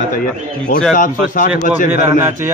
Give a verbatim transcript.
चाहिए और सात सौ साठ बच्चे रहना चाहिए।